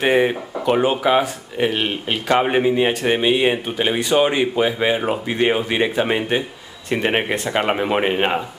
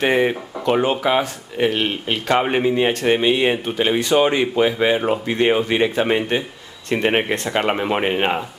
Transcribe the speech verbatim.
Te colocas el, el cable mini H D M I en tu televisor y puedes ver los videos directamente sin tener que sacar la memoria ni nada.